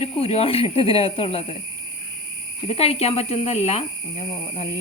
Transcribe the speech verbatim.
ഒരു കുരുവാണ് കേട്ടോ ഇതിനകത്തുള്ളത്. ഇത് കഴിക്കാൻ പറ്റുന്നതല്ല, നല്ല